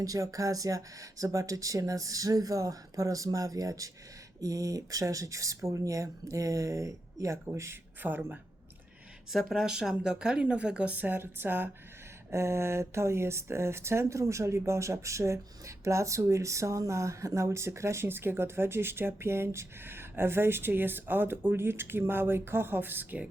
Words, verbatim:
Będzie okazja zobaczyć się na żywo, porozmawiać i przeżyć wspólnie y, jakąś formę. Zapraszam do Kalinowego Serca. To jest w centrum Żoliborza przy placu Wilsona na ulicy Krasińskiego dwadzieścia pięć. Wejście jest od uliczki Małej Kochowskiego.